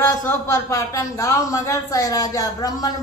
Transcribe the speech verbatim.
सोपर पाटन गांव मगर सराजा ब्राह्मण